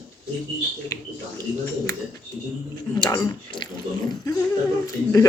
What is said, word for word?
দারুণ।